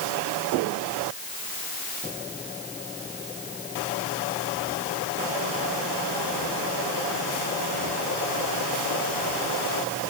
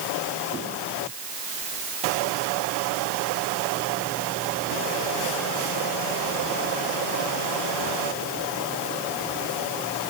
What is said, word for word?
(no speech)